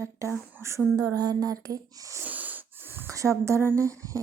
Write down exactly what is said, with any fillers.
একটা সুন্দর হয় না আর কি সব ধরনের